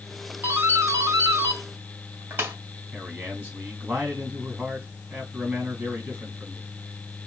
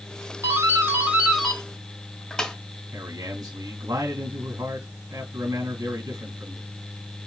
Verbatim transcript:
Mary Anne's Lee glided into her heart after a manner very different from